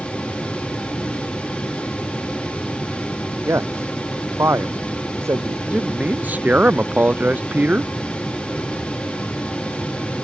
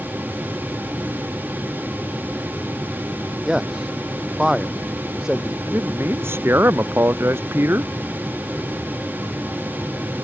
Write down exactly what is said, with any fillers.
Yes. Five. He said, you didn't mean to scare him, apologized Peter.